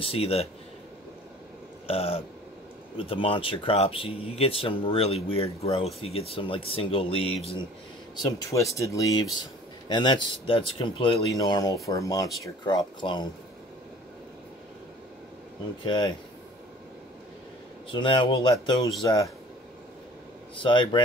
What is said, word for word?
see the uh, with the monster crops, you, you get some really weird growth. You get some like single leaves and some twisted leaves, and that's that's completely normal for a monster crop clone. Okay, so now we'll let those uh, side branches